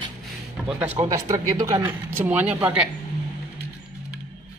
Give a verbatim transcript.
kontes-kontes truk itu kan semuanya pakai